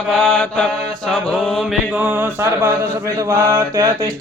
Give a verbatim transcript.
स भूमिगो सर्वदशविद्वात्